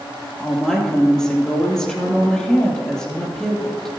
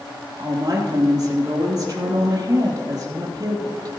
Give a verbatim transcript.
All my feelings and goings turn on the head as on a pivot.